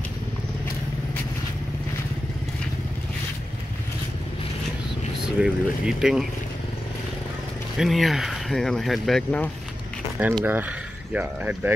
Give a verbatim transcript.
So this is where we were eating. And yeah, I'm gonna head back now. And uh, yeah, I head back.